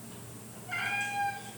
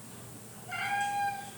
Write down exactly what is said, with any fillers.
(no speech)